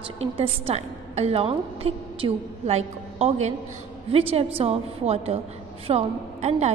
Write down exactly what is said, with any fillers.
intestine, a long thick tube like organ which absorbs water from and